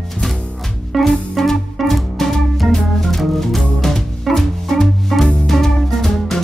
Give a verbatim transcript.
(no speech)